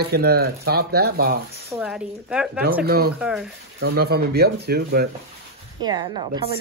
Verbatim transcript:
I can uh, top that box. Flatty. That, that's don't a cool know, car. Don't know if I'm going to be able to, but... Yeah, no, probably not.